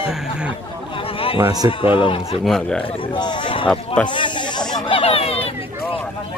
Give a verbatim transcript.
Masuk kolong semua guys. Apes.